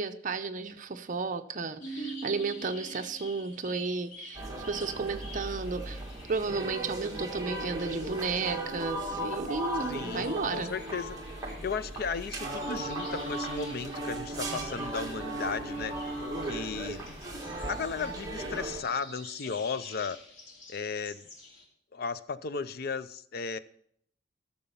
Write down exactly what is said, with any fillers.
as páginas de fofoca alimentando esse assunto e as pessoas comentando. Provavelmente aumentou também venda de bonecas e, e vai embora. Com certeza. Eu acho que aí isso tudo junta com esse momento que a gente tá passando da humanidade, né? Que a galera vive estressada, ansiosa, é, as patologias é,